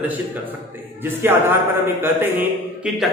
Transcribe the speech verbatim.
प्रदर्शित कर सकते हैं, जिसके आधार पर हम ये कहते हैं कि